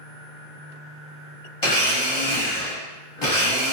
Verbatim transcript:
(no speech)